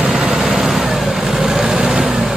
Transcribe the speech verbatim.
(no speech)